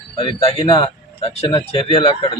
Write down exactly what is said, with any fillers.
మరి తగిన రక్షణ చర్యలు అక్కడ